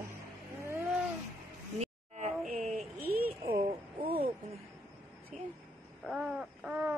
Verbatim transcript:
Ni e i o u. Sige.